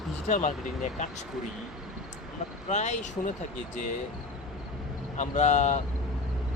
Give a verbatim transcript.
digital marketing নিয়ে কাজ করি, আমরা প্রায় শুনে থাকি যে আমরা